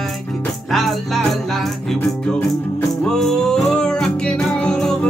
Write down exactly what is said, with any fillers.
like it. La la la, here we go. Whoa, rocking all over